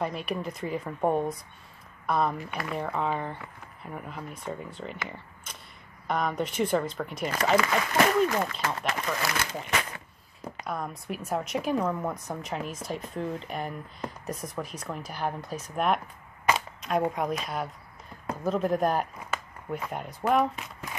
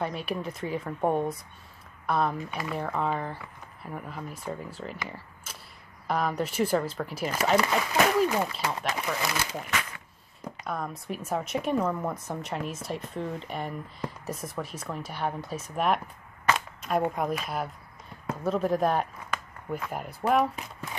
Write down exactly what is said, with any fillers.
I make it into three different bowls, um, and there are, I don't know how many servings are in here. Um, there's two servings per container, so I, I probably won't count that for any points. Um, sweet and sour chicken. Norm wants some Chinese type food, and this is what he's going to have in place of that. I will probably have a little bit of that with that as well.